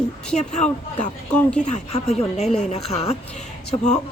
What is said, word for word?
เทียบเท่ากับกล้องที่ถ่ายภาพยนตร์ได้เลยนะคะเฉพาะ